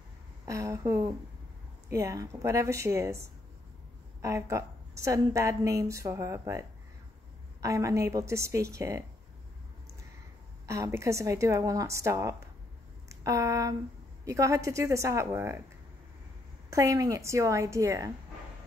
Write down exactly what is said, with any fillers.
uh, who, yeah, whatever she is. I've got certain bad names for her, but I am unable to speak it. Uh, because if I do, I will not stop. Um, you got her to do this artwork, claiming it's your idea.